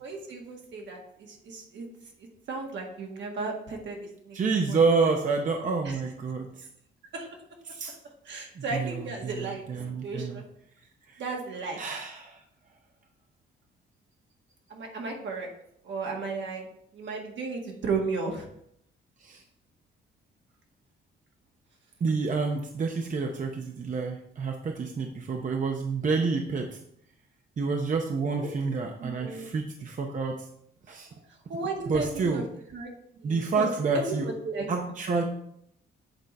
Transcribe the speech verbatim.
For you to even say that, it's, it's, it's, it sounds like you've never petted a snake before in your Jesus, life. I don't. Oh my God. So I think Damn, that's a damn, light damn, situation. damn. That's the life. Am I am I correct? Or am I like you might be doing it to throw me off? The um deathly scared of turkeys is the lie. I have pet a snake before, but it was barely a pet. It was just one finger, and I No. freaked the fuck out. But why did But I think it was still, the turkey? fact Because that everybody you likes actually